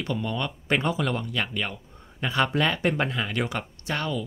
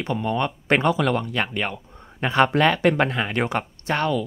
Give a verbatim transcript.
ผมมองว่าเป็นข้อควรระวังอย่างเดียวนะครับและเป็นปัญหาเดียวกับเจ้า